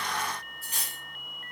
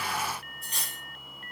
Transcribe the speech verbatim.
(no speech)